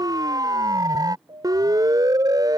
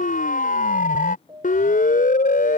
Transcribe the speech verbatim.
(no speech)